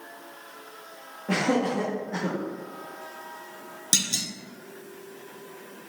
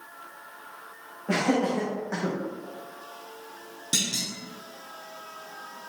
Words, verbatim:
(no speech)